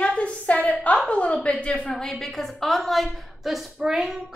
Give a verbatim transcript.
You have to set it up a little bit differently because unlike the spring